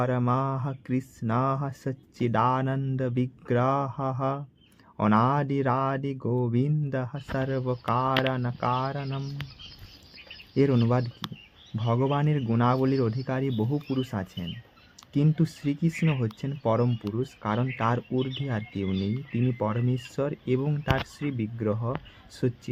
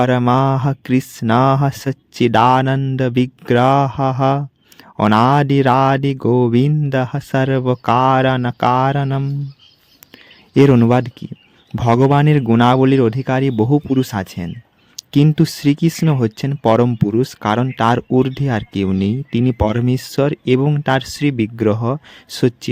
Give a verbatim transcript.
परमाः कृष्णाः सच्चिदानन्दविग्रहः অনাদিরাদিগোবিন্দः সর্বকারণকারণম। এর অনুবাদ কি? ভগবানের গুণাবলীর অধিকারী বহু পুরুষ আছেন, কিন্তু শ্রীকৃষ্ণ হচ্ছেন পরম পুরুষ, কারণ তার ঊর্ধ্বে আর কেউ নেই। তিনি পরমেশ্বর এবং তার শ্রী বিগ্রহ সচ্চিদানন্দ।